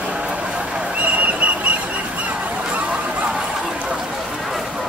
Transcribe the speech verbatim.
(no speech)